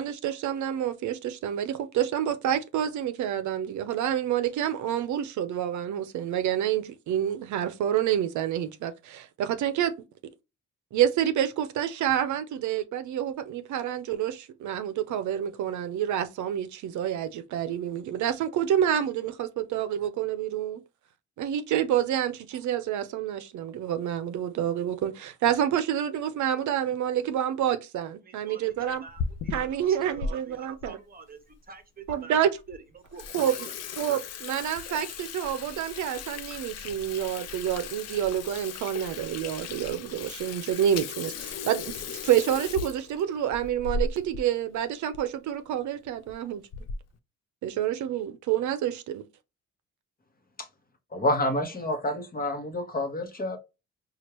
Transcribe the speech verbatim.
داشتم نه مافیاش داشتم، ولی خب داشتم با فکت بازی میکردم دیگه. حالا امین مالکی هم آمبول شد واقعا حسین، وگرنه این این حرفا رو نمیزنه هیچ وقت، به خاطر اینکه یه سری بهش گفتن شهروند تو دک، بعد یهو میپرن جلوش محمودو کاور میکنن. یه رسام یه چیزای عجیب غریبی میگه. رسام کجا محمودو میخواست با داغی بکنه بیرون؟ من هیچ جای بازی همچین چیزی از رسام نشیدم که بخواد محمودو با داغی بکنه. رسام پا شده بود میگفت محمود و امین مالکی با هم باکسن. همین رضا همین همین رضا خب داک خب خب منم فکتش آوردم که اصلا نمیتونی یاد به یاد این دیالوگا امکان نداره یاد یاد بوده باشه، اینجا نمیتونه. بعد فشارشو گذاشته بود رو امیر مالکی دیگه، بعدش هم پاشو تو رو کاور کرد. محمود فشارشو رو تو نذاشته بود. بابا همشون آخرش محمود رو کاور کرد.